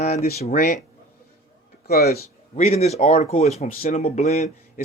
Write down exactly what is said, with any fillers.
This rant, because reading this article is from Cinema Blend. It